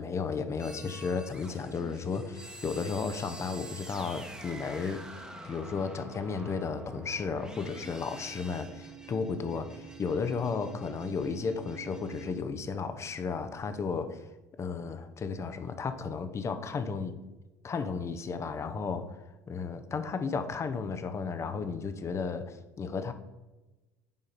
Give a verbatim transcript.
没有也没有，其实怎么讲，就是说有的时候上班，我不知道你们，比如说整天面对的同事或者是老师们多不多？有的时候可能有一些同事或者是有一些老师啊，他就，呃，这个叫什么？他可能比较看重看重一些吧。然后，嗯，当他比较看重的时候呢，然后你就觉得你和他。